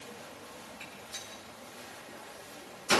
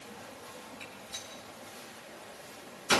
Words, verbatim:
(no speech)